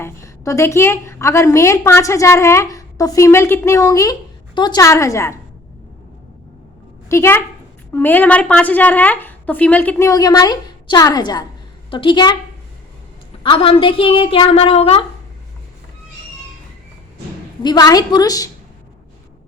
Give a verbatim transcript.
तो देखिए अगर मेल पांच हजार है तो फीमेल कितनी होंगी, तो चार हजार। ठीक है, मेल हमारे पांच हजार है तो फीमेल कितनी होगी हमारी, चार हजार। तो ठीक है, अब हम देखेंगे क्या हमारा होगा। विवाहित पुरुष,